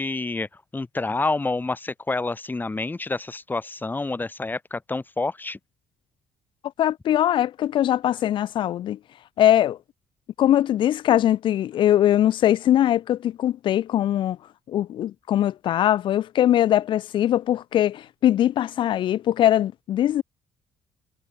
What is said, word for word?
um trauma ou uma sequela assim na mente dessa situação ou dessa época tão forte? Qual foi a pior época que eu já passei na saúde? É, como eu te disse, que a gente, eu, eu não sei se na época eu te contei como, o, como eu estava, eu fiquei meio depressiva porque pedi para sair, porque era